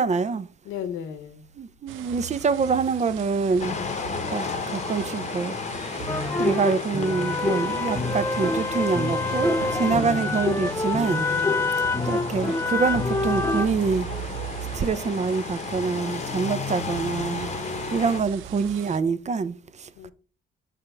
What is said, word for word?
하잖아요. 네네. 일시적으로 하는 거는 가끔씩 뭐 우리가 알고 있는 약 같은 두통약 먹고 지나가는 경우도 있지만 이렇게 그거는 보통 본인이 스트레스 많이 받거나 잠 못 자거나 이런 거는 본인이 아니까